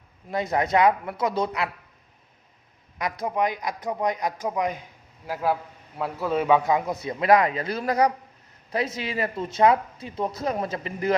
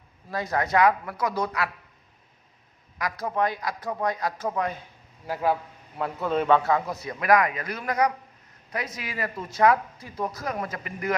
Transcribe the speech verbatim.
ในสายชาร์จมันก็โดนอัดอัดเข้าไปอัดเข้าไปอัดเข้าไปนะครับมันก็เลยบางครั้งก็เสียบไม่ได้อย่าลืมนะครับไทป์ ซี เนี่ยตูดชาร์จที่ตัวเครื่องมันจะเป็นเดือน